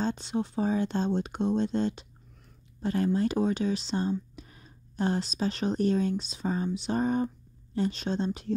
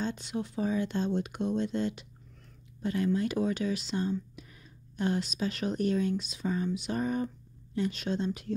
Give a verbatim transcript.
so far that would go with it, but I might order some uh, special earrings from Zara and show them to you.